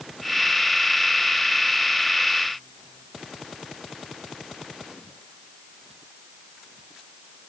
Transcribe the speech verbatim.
(no speech)